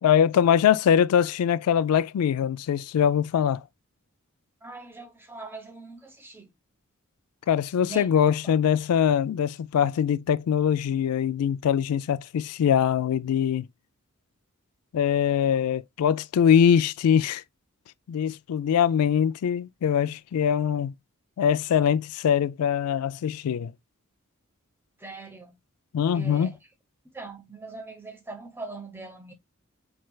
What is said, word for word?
Aí eu tô mais a sério, eu tô assistindo aquela Black Mirror, não sei se você já ouviu falar. Ah, eu já ouvi falar, mas eu nunca assisti. Cara, se você Nem. gosta dessa, dessa parte de tecnologia e de inteligência artificial e de eh, plot twist, de explodir a mente, eu acho que é um é excelente série para assistir. Sério. Uhum. É, então, meus amigos, eles estavam falando dela mesmo.